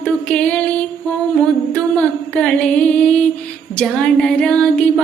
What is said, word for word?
ಕೇಳಿ ಓ ಮುದ್ದು ಮಕ್ಕಳೇ, ಜಾಣರಾಗಿ